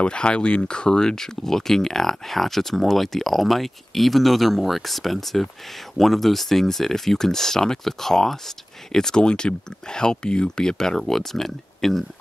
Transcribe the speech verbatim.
I would highly encourage looking at hatchets more like the Almike, even though they're more expensive. One of those things that if you can stomach the cost, it's going to help you be a better woodsman in